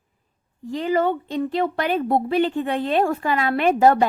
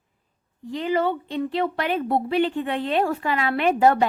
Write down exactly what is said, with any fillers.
ये लोग, इनके ऊपर एक बुक भी लिखी गई है, उसका नाम है द